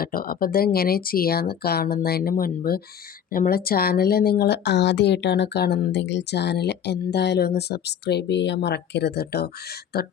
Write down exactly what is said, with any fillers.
കേട്ടോ. അപ്പോൾ ഇതെങ്ങനെ ചെയ്യാമെന്ന് കാണുന്നതിന് മുൻപ് നമ്മളെ ചാനൽ നിങ്ങൾ ആദ്യമായിട്ടാണ് കാണുന്നതെങ്കിൽ ചാനൽ എന്തായാലും ഒന്ന് സബ്സ്ക്രൈബ് ചെയ്യാൻ മറക്കരുത് കേട്ടോ.